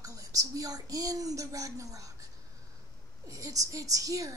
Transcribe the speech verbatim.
apocalypse. We are in the Ragnarok. It's it's here.